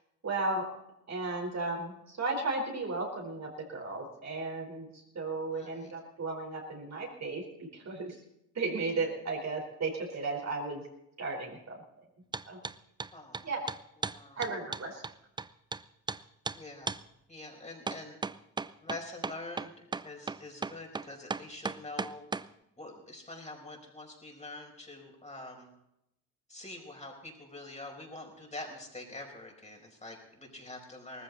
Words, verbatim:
Well, and, um, so I tried to be welcoming of the girls, and so it ended Right. up blowing up in my face because they made it I guess they took it as I was starting something, so, yeah, Oh, I wow. learned a lesson. Yeah. Yeah, and and lesson learned is is good because at least you'll know what it's funny how once once we learn to, um, see wh how people really are, we won't do that mistake ever again. It's like but you have to learn